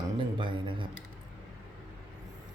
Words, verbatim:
หลังหนึ่งใบนะครับ